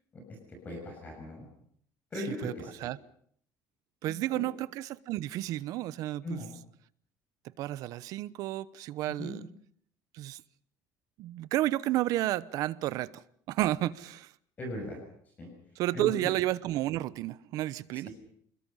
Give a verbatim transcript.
Es que puede pasar, ¿no? Pero Sí, yo creo puede que sí. pasar. Pues digo, no creo que sea tan difícil, ¿no? O sea, pues, No. te paras a las cinco, pues igual, Ujú. pues, creo yo que no habría tanto reto. Es verdad, sí. Sobre todo Pero si ya lo sí llevas como una rutina, una disciplina. Sí.